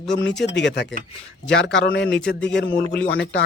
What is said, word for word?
একদম নিচের দিকে থাকে, যার কারণে নিচের দিকের মূলগুলি অনেকটা